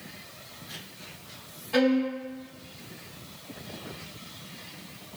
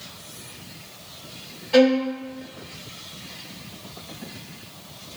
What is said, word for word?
(no speech)